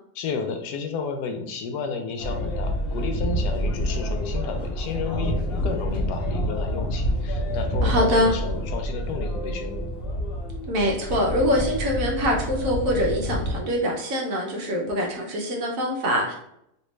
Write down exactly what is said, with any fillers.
是有的，学习氛围和饮习惯呢影响很大。鼓励分享，允许试错的新团队，新人物也更容易把理论啊用起。那氛围好的，好的时候，创新的动力会被削弱。没错。如果新成员怕出错或者影响团队表现呢，就是不敢尝试新的方法，